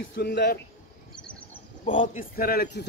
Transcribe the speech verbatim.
सुंदर, बहुत ही सरल एक्सरसाइज।